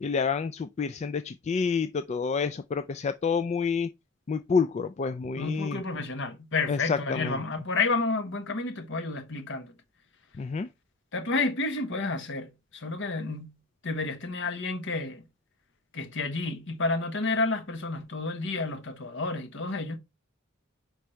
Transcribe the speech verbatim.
y le hagan su piercing de chiquito, todo eso, pero que sea todo muy, muy pulcro, pues muy... Un pulcro profesional. Perfecto, Daniel. Vamos, por ahí vamos a buen camino y te puedo ayudar explicándote. Uh-huh. Tatuajes y piercing puedes hacer, solo que deberías tener a alguien que, que esté allí. Y para no tener a las personas todo el día, los tatuadores y todos ellos,